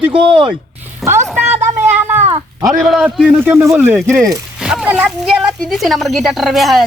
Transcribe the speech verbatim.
তুই কই ওস্তাদ আমি এখানা আরে বড়া তুই কেমনে বললে কি রে আপনি লাত গিয়া লাত দিছেন আমার গিটারটার বেহায়